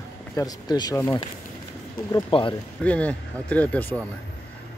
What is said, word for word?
chiar trece la noi. O gropare. Vine a treia persoană.